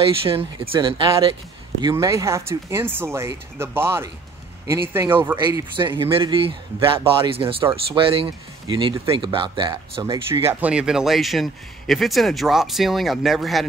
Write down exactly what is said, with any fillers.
It's in an attic. You may have to insulate the body. Anything over eighty percent humidity, that body's gonna start sweating. You need to think about that. So make sure you got plenty of ventilation. If it's in a drop ceiling, I've never had